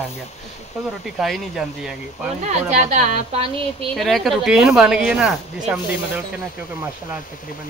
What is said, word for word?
गया तो रोटी खाई नहीं जाती है पानी ज्यादा पानी पीने फिर एक रूटीन बन गई है ना जिस हमदी मतलब के ना क्योंकि माशाल्लाह तकरीबन